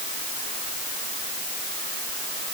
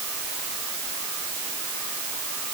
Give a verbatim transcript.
(no speech)